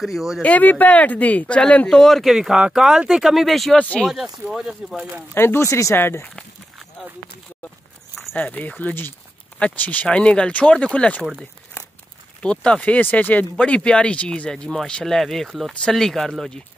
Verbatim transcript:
बकरी हो जाए, ये भी पैंठ दी। चलन तोड़ के भी खा, काल ते कमी बेशी अस्सी दूसरी साइड है। देख लो जी अच्छी शाइनिंग गल, छोड़ दे खुला छोड़ दे। तोता फेस है, बड़ी प्यारी चीज है जी माशाल्लाह। देख लो तसल्ली कर लो जी।